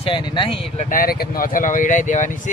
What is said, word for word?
છે ને નહીં એટલે ડાયરેક્ટ નોઝલ હવે ઈડાઈ દેવાની છે.